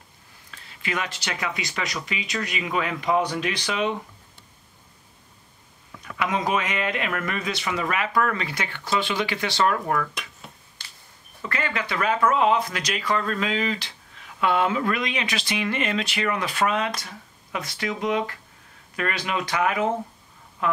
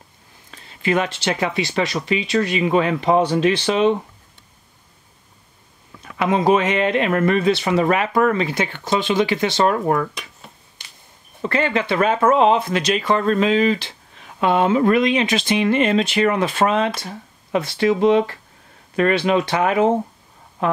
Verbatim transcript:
If you'd like to check out these special features, you can go ahead and pause and do so. I'm going to go ahead and remove this from the wrapper, and we can take a closer look at this artwork. Okay, I've got the wrapper off and the J card removed. Um, really interesting image here on the front of the Steelbook. There is no title.